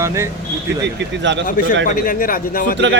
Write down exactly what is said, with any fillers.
किती किती जागा सूत्र पाटील यांनी राजीनामा